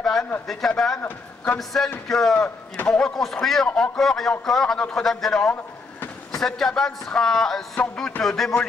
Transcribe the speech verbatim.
cabanes, des cabanes comme celles qu'ils vont reconstruire encore et encore à Notre-Dame-des-Landes. Cette cabane sera sans doute démolie.